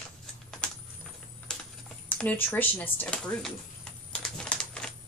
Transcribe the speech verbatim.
Nutritionist approve.